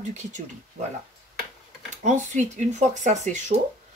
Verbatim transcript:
du khichdi. Voilà. Ensuite, une fois que ça c'est chaud,